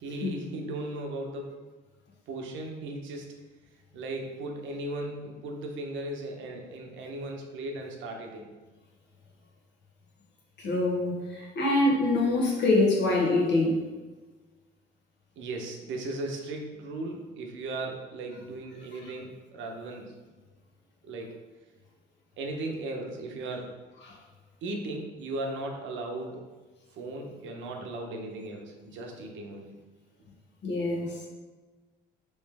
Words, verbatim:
He he don't know about the potion. He just like put anyone put the fingers in, in anyone's plate and start eating. True. And no screens while eating. Yes, this is a strict rule. If you are like doing anything rather than like anything else, if you are eating, you are not allowed phone. You are not allowed anything else. Just eating only. Yes.